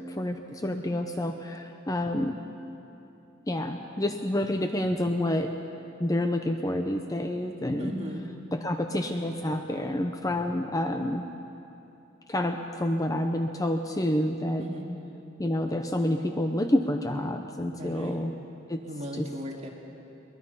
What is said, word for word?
sort of sort of deal. So, um, yeah, just really depends on what they're looking for these days and Mhm. the competition that's out there. And from um, kind of from what I've been told too, that Mhm. you know there's so many people looking for jobs Right. until I'm it's willing to just work it.